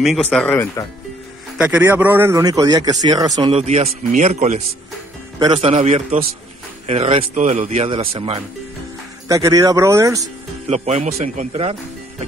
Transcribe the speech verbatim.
domingo está a reventar. Taquería Brother, el único día que cierra son los días miércoles, pero están abiertos el resto de los días de la semana. Taquería Brothers lo podemos encontrar